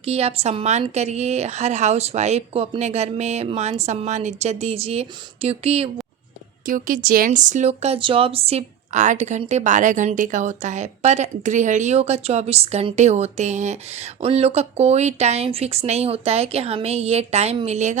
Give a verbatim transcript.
कि आप सम्मान करिए, हर हाउसवाइफ को अपने घर में मान सम्मान इज्जत दीजिए, क्योंकि क्योंकि जेंट्स लोग का जॉब सिर्फ आठ घंटे बारह घंटे का होता है, पर गृहिणियों का चौबीस घंटे होते हैं। उन लोग का कोई टाइम फिक्स नहीं होता है कि हमें ये टाइम मिलेगा